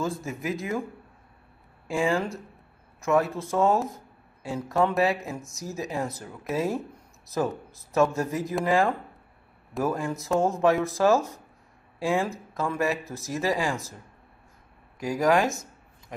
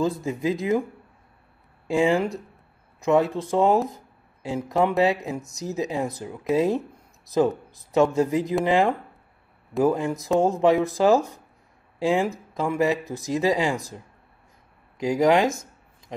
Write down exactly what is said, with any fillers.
pause the video and try to solve and come back and see the answer. Okay, so stop the video now, go and solve by yourself and come back to see the answer. Okay guys,